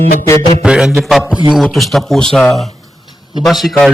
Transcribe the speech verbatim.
mag-prepare and di pa iutos na po sa, di ba si Carl